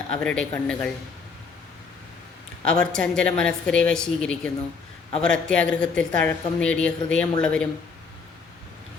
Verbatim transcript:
അവരുടെ കണ്ണുകൾ. അവർ ചഞ്ചല മനസ്കരെ വശീകരിക്കുന്നു. അവർ അത്യാഗ്രഹത്തിൽ തഴക്കം നേടിയ ഹൃദയമുള്ളവരും